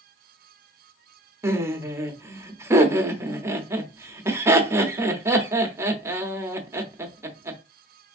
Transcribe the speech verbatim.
(no speech)